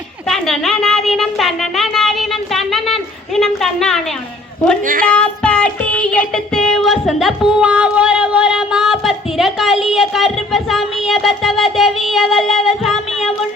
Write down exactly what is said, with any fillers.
தன்னனாதீனம் தன்னனாதீனம் தன்னனாதீனம் தன்னானே பொன்னாப்பாட்டி எடுத்து வசந்த பூவா ஓர ஓரமா பத்திர காளிய கருப்பசாமிய பத்தவ தேவிய வல்லவ சாமிய